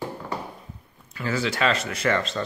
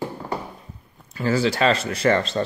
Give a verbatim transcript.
And this is attached to the shaft, so that's